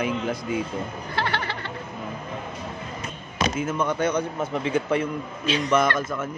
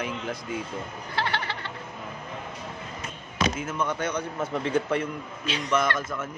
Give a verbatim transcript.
yung glass dito. Hindi na makatayo kasi mas mabigat pa yung, yung bakal sa kanya.